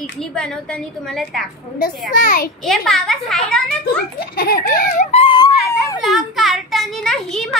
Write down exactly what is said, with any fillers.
इडली बनवताना तुम्हाला दाखवते आहे. ए बाबा साइड ना तू. माझा व्लॉग काढताना ना ही